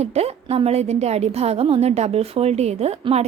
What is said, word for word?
എന്നിട്ട് നമ്മൾ ഇതിൻ്റെ അടിഭാഗം ഒന്ന് ഡബിൾ ഫോൾഡ് ചെയ്ത് മടക്കി